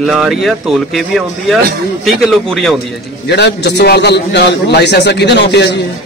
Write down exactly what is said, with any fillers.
ਲਾਰੀ ਆ ਤੋਲ ਕੇ ਵੀ ਆਉਂਦੀ ਆ तीस किलो पूरी आउंदी है जी। जेड़ा जस्सोवाल दा लाइसेंस है किहदे नाम ते है जी?